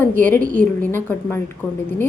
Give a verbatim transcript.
ಒಂದು ಎರಡು ಈರುಳ್ಳಿನ ಕಟ್ ಮಾಡಿ ಇಟ್ಕೊಂಡಿದ್ದೀನಿ.